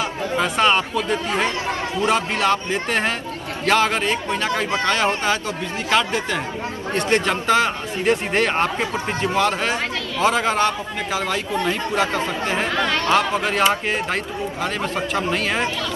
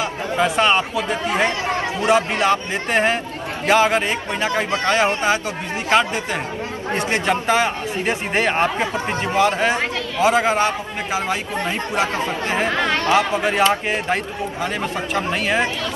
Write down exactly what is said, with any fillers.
पैसा आपको देती है, पूरा बिल आप लेते हैं, या अगर एक महीना का भी बकाया होता है तो बिजली काट देते हैं। इसलिए जनता सीधे सीधे आपके प्रति जिम्मेवार है, और अगर आप अपने कार्रवाई को नहीं पूरा कर सकते हैं, आप अगर यहाँ के दायित्व को उठाने में सक्षम नहीं है